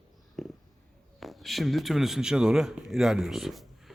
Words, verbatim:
Şimdi tümün içine doğru ilerliyoruz.